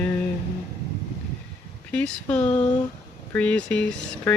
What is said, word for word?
Peaceful, breezy spring.